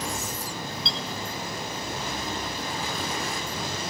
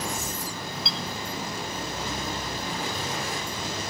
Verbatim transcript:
(no speech)